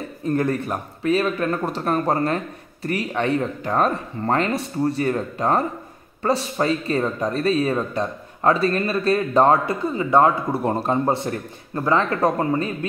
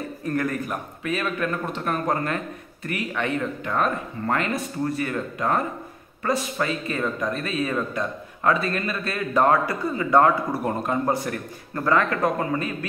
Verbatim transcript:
இங்கே எழுதிக்கலாம். இப்போ ஏ வெக்டர் என்ன கொடுத்துருக்காங்க பாருங்கள், three I vector minus two J vector plus five K vector, இது ஏ வெக்டார். அடுத்து இங்கே என்ன இருக்குது, டாட்டுக்கு இங்கே டாட் கொடுக்கணும் கம்பல்சரி. இங்கே ப்ராக்கெட் ஓப்பன் பண்ணி பி